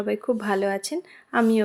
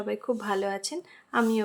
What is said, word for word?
সবাই খুব ভালো আছেন। আমিও